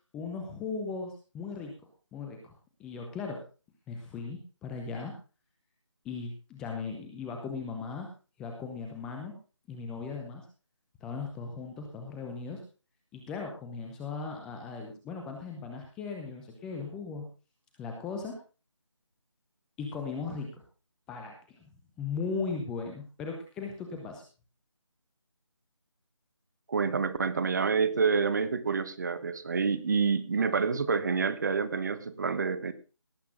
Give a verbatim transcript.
unos jugos muy ricos, muy ricos. Y yo, claro, me fui para allá y ya me iba con mi mamá, iba con mi hermano y mi novia además. Estábamos todos juntos, todos reunidos. Y claro, comienzo a, a, a bueno, ¿cuántas empanadas quieren? Yo no sé qué, el jugo, la cosa. Y comimos rico. ¿Para qué? Muy bueno. ¿Pero qué crees tú que pasa? Cuéntame, cuéntame, ya me diste, ya me diste curiosidad de eso. Y, y, y me parece súper genial que hayan tenido ese plan de, de